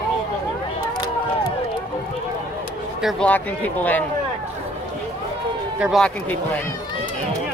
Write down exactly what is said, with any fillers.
They're blocking people in. They're blocking people in.